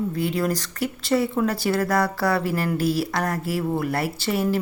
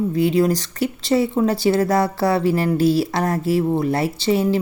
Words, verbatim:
వీడియోని స్కిప్ చేయకుండా చివరిదాకా వినండి. అలాగే ఓ లైక్ చేయండి.